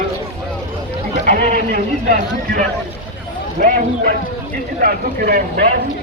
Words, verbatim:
àwọn ọmọ yìí dà dúkìá wọ́n hu wá yìí dà dúkìá báwù